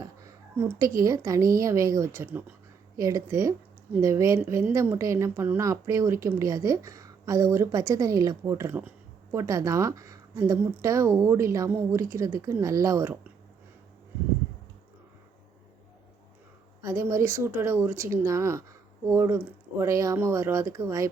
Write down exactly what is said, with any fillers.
முட்டைக்கு தனியாக வேக வச்சிடணும். எடுத்து இந்த வெ வெந்த முட்டை என்ன பண்ணணும்னா அப்படியே உரிக்க முடியாது, அதை ஒரு பச்சை தண்ணியில் போட்டுடணும். போட்டால் தான் அந்த முட்டை ஓடு இல்லாமல் உரிக்கிறதுக்கு நல்லா வரும். அதே மாதிரி சூட்டோட உரிச்சிங்கன்னா ஓடு உடையாமல் வர்றதுக்கு வாய்ப்பு